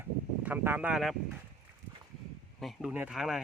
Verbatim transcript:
ทำตามได้นะครับนี่ดูแนวทางหน่อย